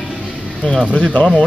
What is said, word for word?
Venga, Fresita, vamos.